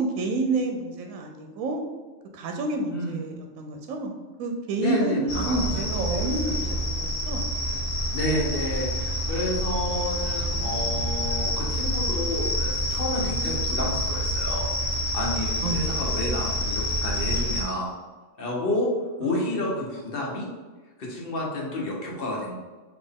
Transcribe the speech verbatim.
개인의 문제가 아니고 그 가정의 음. 문제였던 거죠? 그 네네. 개인은 아무 문제가 없는 네. 분이셨던 거죠? 네네. 그래서는 어 그 친구도 처음에 굉장히 부담스러워했어요. "아니 어 네. 회사가 왜 나한테 이렇게까지 해 주냐." 라고 오히려 그 부담이 그 친구한테는 또 역효과가 된